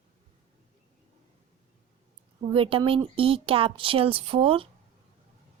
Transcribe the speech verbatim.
Vitamin E capsules for